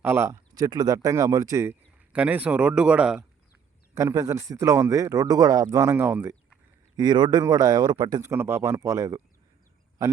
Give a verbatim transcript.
అలా చెట్లు దట్టంగా మొలిచి కనీసం రోడ్డు కూడా కనిపించని స్థితిలో ఉంది. రోడ్డు కూడా అధ్వానంగా ఉంది. ఈ రోడ్డును కూడా ఎవరు పట్టించుకున్న పాపాన పోలేదు.